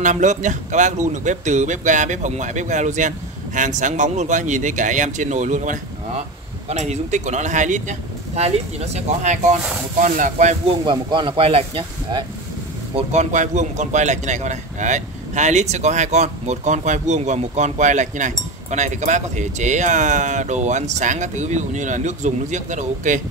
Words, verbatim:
năm lớp nhá. Các bác đun được bếp từ, bếp ga, bếp hồng ngoại, bếp ga halogen, hàng sáng bóng luôn, các bác nhìn thấy cả em trên nồi luôn các bác này. Đó. Con này thì dung tích của nó là hai lít nhá. hai lít thì nó sẽ có hai con, một con là quai vuông và một con là quai lệch nhá. Đấy. Một con quai vuông, một con quai lệch như này các bác này. Đấy. hai lít sẽ có hai con, một con quai vuông và một con quai lệch như này. Con này thì các bác có thể chế đồ ăn sáng các thứ, ví dụ như là nước dùng, nước giếc rất là ok.